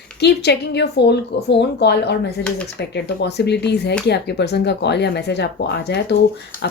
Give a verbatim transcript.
Keep checking your phone phone call और messages expected. तो possibilities है कि आपके पर्सन का कॉल या मैसेज आपको आ जाए, तो